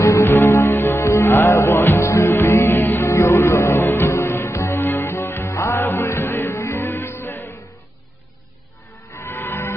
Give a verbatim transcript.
I want to be your love. I will.